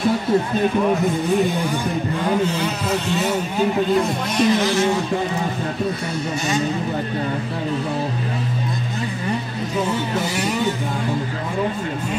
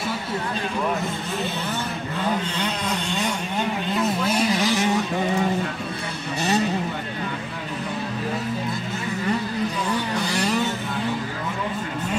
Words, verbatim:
พักจุดในโควิดนี้เราจะเป็นท้ายนะท้ายที่เราซึ่งเป็นซึ่งเราต้องมาต้องการจะให้วัดนาการเราก็ต้องการต้องร้อง